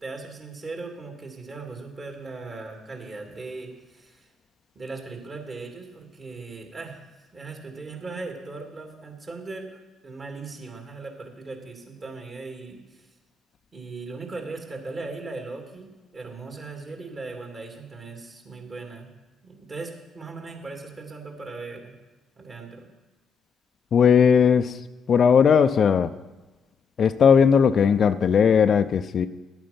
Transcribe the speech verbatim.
te voy a ser sincero, como que sí se bajó súper la calidad de, de las películas de ellos, porque, ah, después de ejemplo, de Thor, Love and Thunder, es malísima, ¿no? La peor película que he visto en toda mi vida, y, y lo único que rescatarle ahí, la de Loki, hermosa serie, y la de WandaVision también es muy buena. Entonces, más o menos, ¿en cuál estás pensando para ver, Alejandro? Pues por ahora, o sea, he estado viendo lo que hay en cartelera, que sí.